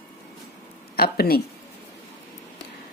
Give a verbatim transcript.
अपने